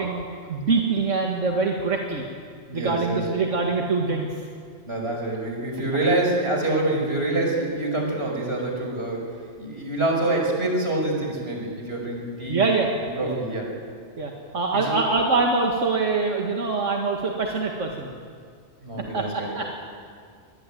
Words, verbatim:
deeply and uh, very correctly regarding yes, yes. this regarding the two drinks. No, that's it. If you realize, as you already, if you realize, you come to know these are the two. Uh, you will also experience all these things maybe if you're drinking tea. Yeah, yeah, coffee, yeah. Yeah. Uh, I, I, I'm also a, you know, I'm also a passionate person. Okay, that's great.